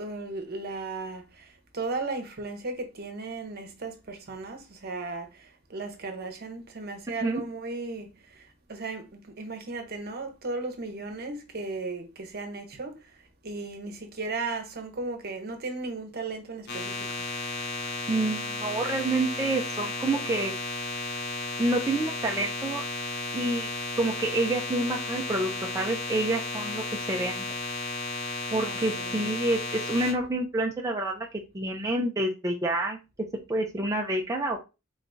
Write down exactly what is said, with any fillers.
la toda la influencia que tienen estas personas, o sea, las Kardashian, se me hace uh-huh. algo muy, o sea, imagínate, ¿no? Todos los millones que, que se han hecho y ni siquiera son como que, no tienen ningún talento en específico. No, realmente son como que no tienen el talento y como que ellas mismas son el producto, ¿sabes? Ellas son lo que se vende. Porque sí, es, es una enorme influencia, la verdad, la que tienen desde ya, ¿qué se puede decir? Una década o